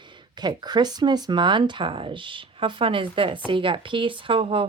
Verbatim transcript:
Okay, Christmas montage. How fun is this? So you got peace, ho, ho,